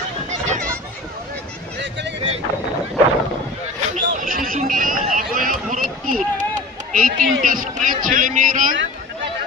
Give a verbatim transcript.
শিশুরা ভরতপুর এই তিনটা স্কুলের ছেলে মেয়েরা